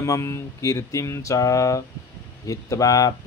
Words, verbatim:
मम कीर्तिं च हित्वा